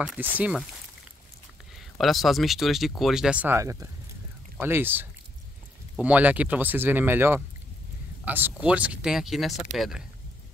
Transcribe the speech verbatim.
parte de cima, olha só as misturas de cores dessa ágata. Olha isso. Vou molhar aqui para vocês verem melhor as cores que tem aqui nessa pedra.